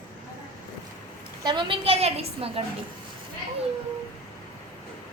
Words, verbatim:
તાર મમ્મીને કઈ ડિશમાં કરી દી.